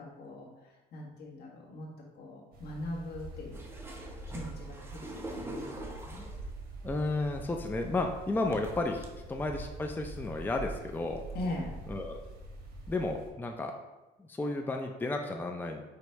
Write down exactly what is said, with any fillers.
こうなんていうんだろう、もっとこう学ぶっていう気持ちがする。うーん、そうですね。まあ今もやっぱり人前で失敗したりするのは嫌ですけど、ええ、うん、でもなんかそういう場に出なくちゃならない